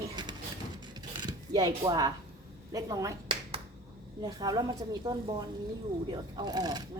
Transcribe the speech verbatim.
ใหญ่กว่าเล็กน้อยนะครับแล้วมันจะมีต้นบอลนี้อยู่เดี๋ยวเอาออกนะ